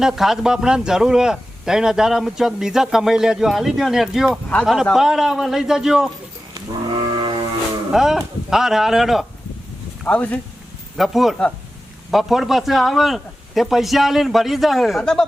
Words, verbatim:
ખાસ બાપડા જરૂર હે ત્રણ હજાર આમ ચોક બીજા કમાઈ લેજો હાલી દો ને હેરજો અને પાર આવા લઈ જજો હા હાર હાર હેડો આવું છે ગફૂર બપોર પાસે આવે તે પૈસા આલીને ભરી જાય